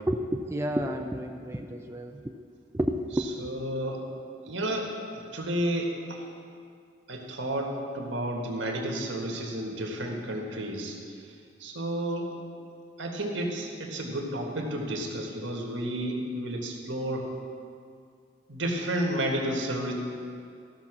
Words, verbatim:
Yeah, I'm doing great as well. So, you know, today I thought about the medical services in different countries. So, I think it's it's a good topic to discuss because we we will explore different medical services